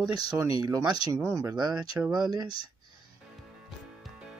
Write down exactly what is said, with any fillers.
de Sony, lo más chingón, ¿verdad, chavales?